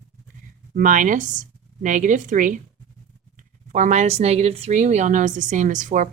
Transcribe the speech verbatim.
minus negative three. four minus negative three we all know is the same as four